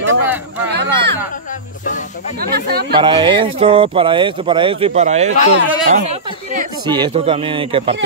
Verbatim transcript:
Para esto, para esto, para esto y para esto. ¿Ah? Sí, esto también hay que partir.